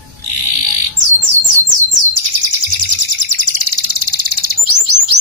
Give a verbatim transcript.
(no speech)